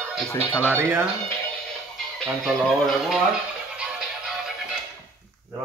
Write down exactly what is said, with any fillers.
y se instalaría tanto en los overboard